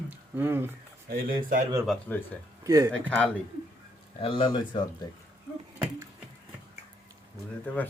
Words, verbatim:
হুম এই লই চারবার ভাত লইছে কে খালি আল্লাহ লইছে অর্ধেক বুঝতে পারছ